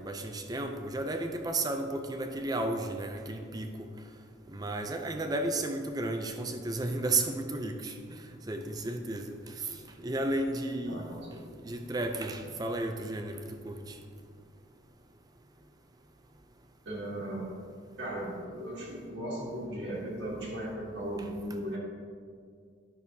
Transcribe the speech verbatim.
bastante tempo, já devem ter passado um pouquinho daquele auge, né? Aquele pico, mas ainda devem ser muito grandes, com certeza ainda são muito ricos, isso aí tenho certeza. E além de, de trap, fala aí outro gênero que tu curte. Uh, cara, eu acho que eu gosto um pouco de rap, então, tipo, é